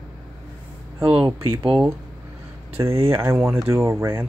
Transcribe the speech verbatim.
Hello people, today I want to do a rant